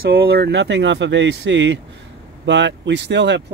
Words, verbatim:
solar, nothing off of A C, but we still have